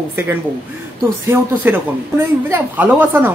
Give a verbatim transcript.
Second বউ, তো সেও তো সেরকমই। ভালোবাসা না